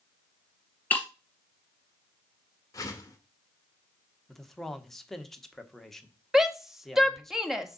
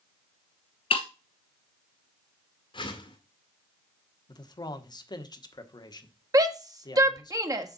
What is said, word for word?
The frog has finished its preparation. Mister Penis!